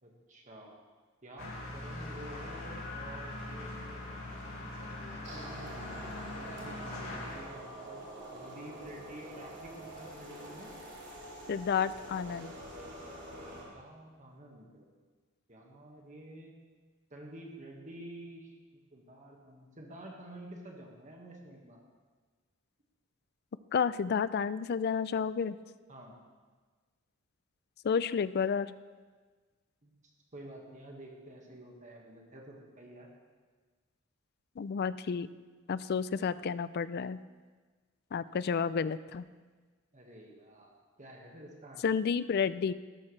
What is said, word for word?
अच्छा, यार गरम रोल और हरी ब्रेड, ये राखी कौन सा मूवी है इसमें? सिद्धार्थ आनंद। सिद्धार्थ आनंद। यार ये संदीप रेड्डी, सिद्धार्थ आनंद, सिद्धार्थ आनंद के साथ जाऊंगा यार मैं इसमें इस बार। पक्का सिद्धार्थ आनंद के साथ जाना चाहोगे? हाँ। सोच लो एक बार और। कोई बात नहीं यार, देखते हैं, सही होता है या गलत है तो तुक्का ही यार। बहुत ही अफसोस के साथ कहना पड़ रहा है, आपका जवाब गलत था। अरे यार, क्या है फिर इसका आंसर? संदीप रेड्डी।